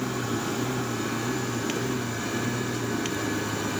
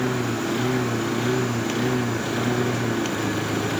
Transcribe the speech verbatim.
(no speech)